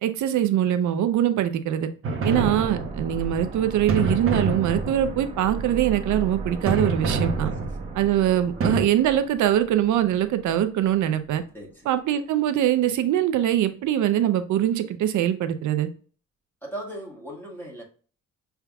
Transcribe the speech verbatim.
Exercise மூலியமாவோ குணப்படுத்திக்கிறது. ஏன்னா, நீங்க மருத்துவ துறையில இருந்தாலும், மருத்துவர போய் பார்க்குறதே எனக்கெல்லாம் ரொம்ப பிடிக்காத ஒரு விஷயம் தான். அது அ எந்த அளவுக்கு தவிர்க்கணுமோ, அந்த அளவுக்கு தவிர்க்கணும்னு நெனைப்பேன். சரி, இப்ப சரி. அப்படி இருக்கும்போது, இந்த சிக்னல்கள எப்படி வந்து நம்ம புரிஞ்சுகிட்டு செயல்படுத்துறது? அதாவது ஒண்ணுமே இல்ல.